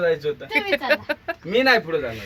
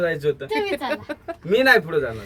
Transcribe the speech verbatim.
जायचं होतं मी नाही पुढे जाणार